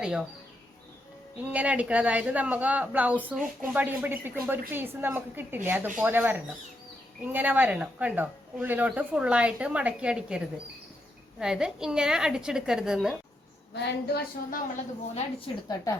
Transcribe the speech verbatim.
അയ്യോ ഇങ്ങനെ അടിക്കണം. അതായത് നമുക്ക് ബ്ലൗസ് ഹുക്കും പടിയും പിടിപ്പിക്കുമ്പോൾ ഒരു പീസ് നമുക്ക് കിട്ടില്ലേ, അതുപോലെ വരണം. ഇങ്ങനെ വരണം. കണ്ടോ, ഉള്ളിലോട്ട് ഫുള്ളായിട്ട് മടക്കി അടിക്കരുത്. അതായത് ഇങ്ങനെ അടിച്ചെടുക്കരുതെന്ന്. രണ്ട് വശവും നമ്മളതുപോലെ അടിച്ചെടുത്തോട്ടാ.